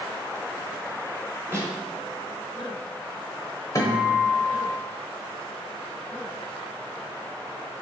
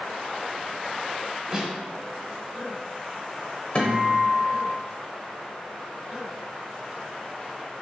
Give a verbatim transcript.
(no speech)